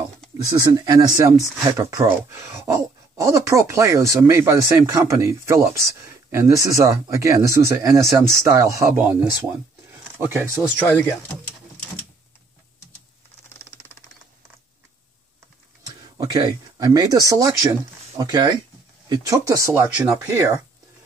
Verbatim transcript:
This is an N S M type of Pro. All, all the Pro players are made by the same company, Philips. And this is a, again, this was an N S M style hub on this one. Okay, so let's try it again. Okay, I made the selection, okay? It took the selection up here,